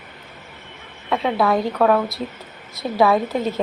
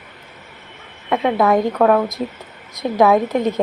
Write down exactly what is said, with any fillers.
একটা ডায়েরি করা উচিত। সেই ডায়েরিতে লিখে